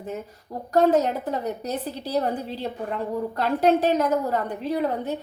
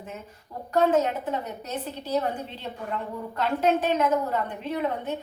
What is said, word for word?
உட்கார்ந்த இடத்துல பேசிக்கிட்டே வந்து வீடியோ போடுறாங்க. ஒரு கண்டென்ட்டே இல்லாத ஒரு அந்த வீடியோவில் வந்து